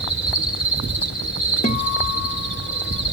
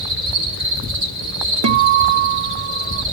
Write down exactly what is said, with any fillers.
(no speech)